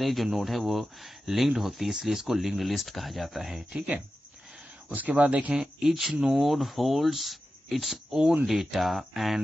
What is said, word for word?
जो नोड है वो लिंक्ड होती है, इसलिए इसको लिंक्ड लिस्ट कहा जाता है। ठीक है, उसके बाद देखें each node holds its own data and